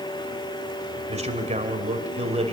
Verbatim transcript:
Mister McGowan looked elliptical.